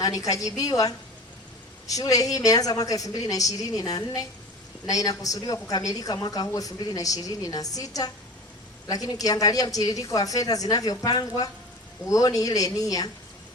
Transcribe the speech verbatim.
na nikajibiwa shule hii imeanza mwaka elfu mbili na ishirini na nne na inakusudiwa kukamilika mwaka huu elfu mbili na ishirini na sita, lakini ukiangalia mtiririko wa fedha zinavyopangwa uone ile nia